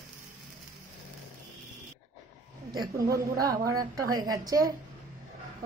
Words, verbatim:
দেখুন বন্ধুরা, আবার একটা হয়ে গেছে।